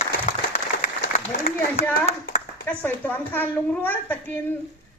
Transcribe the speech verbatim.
Bởi vì nhà các sợi toán khan lung rua ta kinh